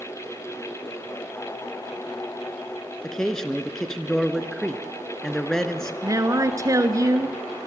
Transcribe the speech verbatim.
Occasionally, the kitchen door would creak, and the red and s- Now I tell you,